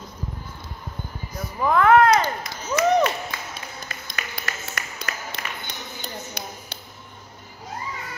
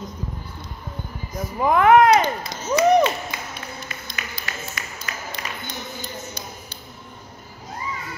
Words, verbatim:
Jawohl! Uh!